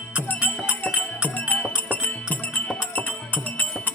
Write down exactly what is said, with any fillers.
(no speech)